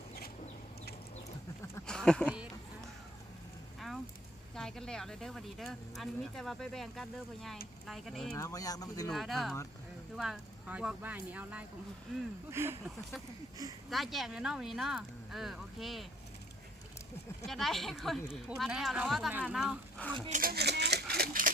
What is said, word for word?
เอาใจกันแล้วเลยเด้อวันดีเด้ออันมีแต่ว่าไปแบ่งกันเด้อพ่อใหญ่ไล่กันเองไม่ยากน้ำติลูกเด้อคือว่าพวกบ้านนี่เอาไล่ผมอืมได้แจกเลยเนาะวันนี้เนาะเออโอเคจะได้คนมาแล้วแล้วว่าตอนนั้นเนาะ